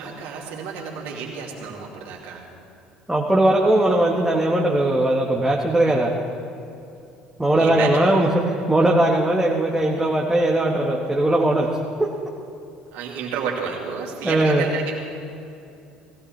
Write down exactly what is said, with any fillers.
దాకా సినిమా ఎళ్ళకుండా ఏం చేస్తున్నావు నువ్వు అప్పటిదాకా? అప్పటి వరకు మనం అంతే దాన్నేమంటారు అదొక బ్యాచ్ ఉంటది గదా! మౌన ఏం బ్యాచు? రాగమా, మౌన రాగమా లేకపోతే ఇంట్రోవర్టా ఏదో అంటారు. తెలుగులో మోడల్స్. ఆ! ఇంట్రోవర్ట్‌వా నువ్వు? ఆ! థియేటర్‌కెళ్ళడానికి